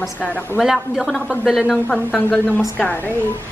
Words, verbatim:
Mascara ko. Wala, hindi ako nakapagdala ng pantanggal ng mascara eh.